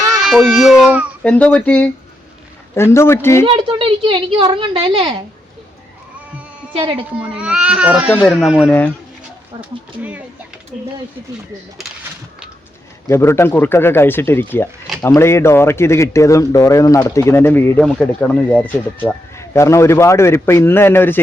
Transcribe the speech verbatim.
അയ്യോ എന്തോ പറ്റി എന്തോ പറ്റി എനിക്ക് ഉറങ്ങണ്ടല്ലേ ഉറക്കം വരുന്ന മോനെ ഗബ്രൂട്ടൻ കുറുക്കൊക്കെ കഴിച്ചിട്ടിരിക്കുക. നമ്മൾ ഈ ഡോറയ്ക്ക് ഇത് കിട്ടിയതും ഡോറയൊന്നും നടത്തിക്കുന്നതിൻ്റെ വീഡിയോ നമുക്ക് എടുക്കണം എന്ന് വിചാരിച്ചെടുക്കുക. കാരണം ഒരുപാട് പേര് ഇപ്പം ഇന്ന് തന്നെ ഒരു